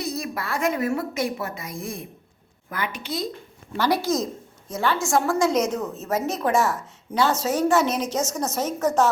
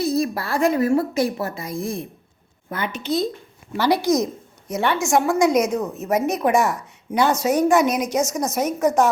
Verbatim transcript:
ఈ బాధలు విముక్తి అయిపోతాయి. వాటికి మనకి ఎలాంటి సంబంధం లేదు. ఇవన్నీ కూడా నా స్వయంగా నేను చేసుకున్న స్వయంకృత